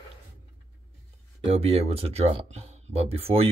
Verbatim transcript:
they'll be able to drop. But before you